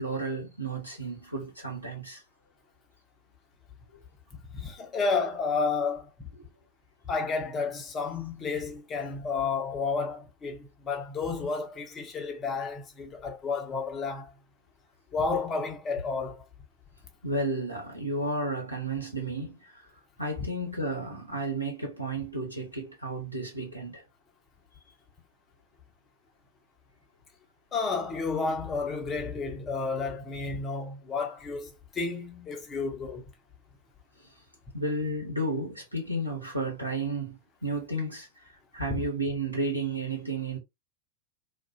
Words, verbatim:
floral notes in food sometimes. Yeah, uh, I get that some place can uh, over it, but those was previously balanced. It, it was overlap, overpowering at all. Well, uh, you are uh, convinced me. I think uh, I'll make a point to check it out this weekend. Uh, you want or regret it? Uh, let me know what you think if you go. Will do. Speaking of uh, trying new things, have you been reading anything in